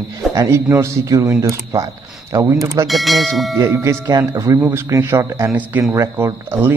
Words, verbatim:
and ignore secure Windows flag. A window flag, that means you guys can remove a screenshot and screen record a link